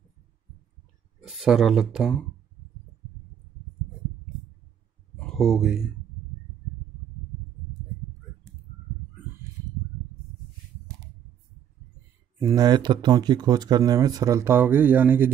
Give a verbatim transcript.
सरलता हो गई। नए तत्वों की खोज करने में सरलता हो गई, यानी कि